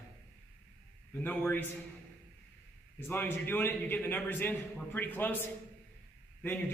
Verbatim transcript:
But no worries. As long as you're doing it, you're getting the numbers in, we're pretty close. Then you're